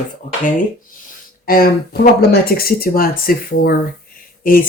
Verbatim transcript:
okay? Um, problematic situatie voor is